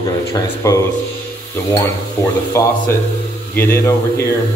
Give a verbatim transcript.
We're going to transpose the one for the faucet, get it over here.